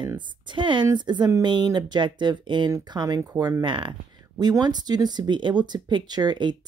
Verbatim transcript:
Tens is a main objective in Common Core math. We want students to be able to picture a